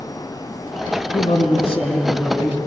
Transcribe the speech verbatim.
Io vado di salire,